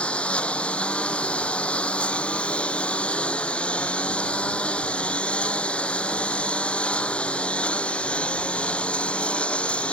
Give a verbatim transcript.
(no speech)